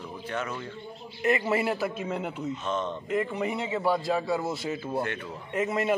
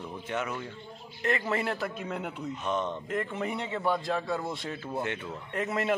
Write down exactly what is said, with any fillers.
Road तैयार हो गया। एक महीने तक की मेहनत हुई। हाँ, एक महीने के बाद जाकर वो सेट हुआ। सेट हुआ एक महीना